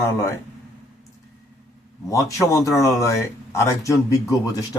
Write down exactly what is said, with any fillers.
মৎস্য মন্ত্রণালয়ে আরেকজন বিজ্ঞ উপদেষ্টা